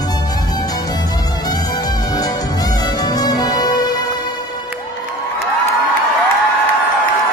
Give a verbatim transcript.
(no speech)